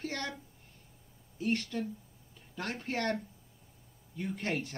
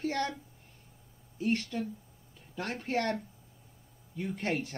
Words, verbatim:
p m Eastern, nine p m U K time.